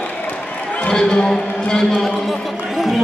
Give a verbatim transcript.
タイムアウト、タイムアウト。